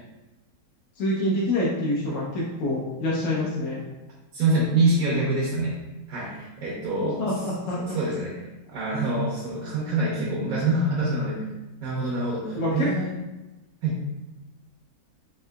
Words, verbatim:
通勤できないっていう人が結構いらっしゃいますね。すみません、認識が逆でしたね。はい。えっと、そそうですね。あの、そう、か、かなり結構昔の話なので。なるほど、なるほど。まあ、け、えーはい。